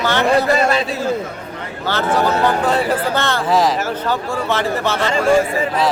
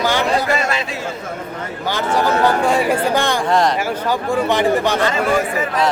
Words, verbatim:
মাঠ যখন বন্ধ হয়ে গেছে না, এখন সব গরু বাড়িতে বাঁধা পড়ে গেছে।